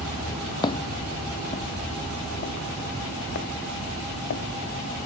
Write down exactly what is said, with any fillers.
(no speech)